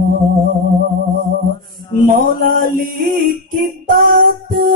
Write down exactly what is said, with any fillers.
मौला ली की बात